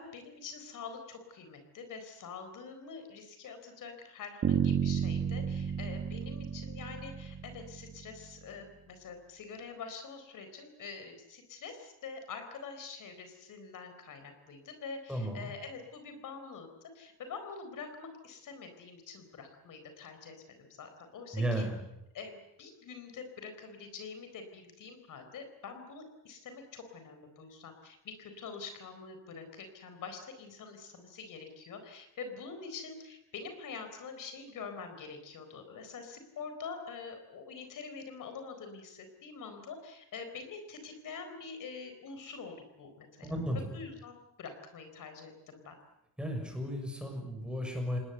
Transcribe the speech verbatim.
Benim için sağlık çok kıymetli ve sağlığımı riske atacak herhangi bir şey de, eee, benim için, yani, evet, stres, eee, mesela sigaraya başlama sürecim, eee, stres ve arkadaş çevresinden kaynaklıydı ve, Tamam. eee, evet, bu bir bağımlılıktı ve ben bunu bırakmak istemediğim için bırakmayı da tercih etmedim zaten. Oysaki, Yani. eee, bir günde bırakabileceğimi de bildiğim hâlde ben bunu istemek çok önemli bu yüzden. Bir kötü alışkanlığı bırakırken başta insanın istemesi gerekiyor ve bunun için benim hayatımda bir şeyi görmem gerekiyordu. Mesela sporda, eee, o yeteri verimi alamadığımı hissettiğim anda, eee, beni tetikleyen bir, eee, unsur oldu bu mesela ve Anladım. bu yüzden bırakmayı tercih ettim ben. Yani, çoğu insan bu aşamaya